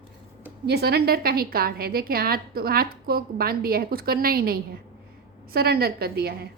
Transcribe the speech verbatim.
ये सरेंडर का ही कार्ड है। देखिए हाथ हाथ को बांध दिया है, कुछ करना ही नहीं है, सरेंडर कर दिया है।